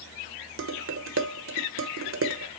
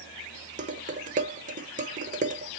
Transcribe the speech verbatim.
(no speech)